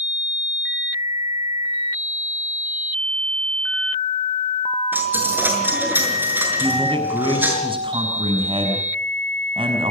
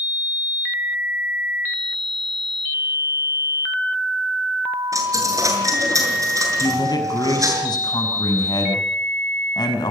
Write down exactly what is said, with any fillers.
You let it grace his conquering head, and